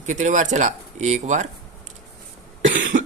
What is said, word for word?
कितनी बार चला? एक बार